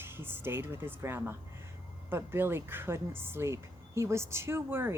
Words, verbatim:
He stayed with his grandma. But Billy couldn't sleep. He was too worried.